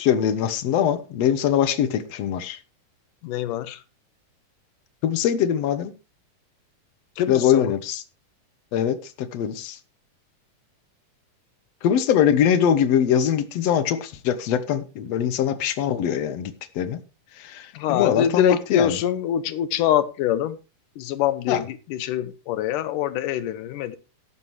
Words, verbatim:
istiyorum dedin aslında ama benim sana başka bir teklifim var. Ney var? Kıbrıs'a gidelim madem. Biraz Kıbrıs'a oyun mı? oynarız. Evet, takılırız. Kıbrıs da böyle Güneydoğu gibi yazın gittiğin zaman çok sıcak. Sıcaktan böyle insanlar pişman oluyor yani gittiklerine. E, bu Ha, aralar di- tam direkt vakti yani. diyorsun uç, uçağa atlayalım. Zıbam diye Ha, ge- geçelim oraya. Orada eğlenelim edelim.